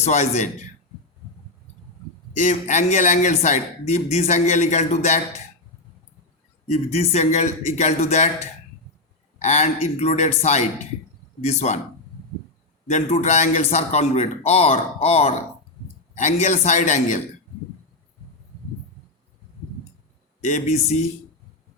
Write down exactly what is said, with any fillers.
Y Z. If angle angle side, if this angle equal to that, if this angle equal to that, and included side, this one, then two triangles are congruent. Or or angle side angle, A B C